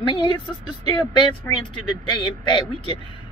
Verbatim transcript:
Me and his sister still best friends to the day. In fact, we just